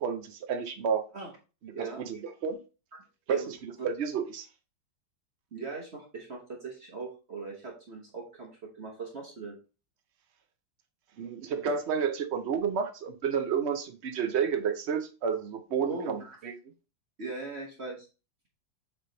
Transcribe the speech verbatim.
Und das ist eigentlich immer ah, eine ganz ja. gute Sache. Ich weiß nicht, wie das bei dir so ist. Ja, ich mache ich mach tatsächlich auch, oder ich habe zumindest auch Kampfsport gemacht. Was machst du denn? Ich habe ganz lange Taekwondo gemacht und bin dann irgendwann zu B J J gewechselt, also so Bodenkampf. Oh. Ja, ja, ich weiß.